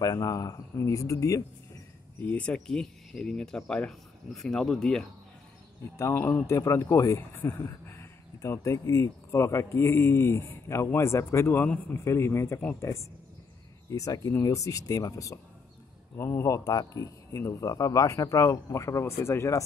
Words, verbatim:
atrapalha na, no início do dia, e esse aqui ele me atrapalha no final do dia. Então eu não tenho para onde correr. Então tem que colocar aqui, e em algumas épocas do ano, infelizmente, acontece isso aqui no meu sistema, pessoal. Vamos voltar aqui de novo lá para baixo, né, para mostrar para vocês a geração.